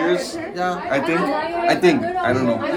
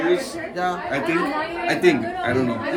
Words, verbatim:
Yes, yeah, I think. I think. I don't know.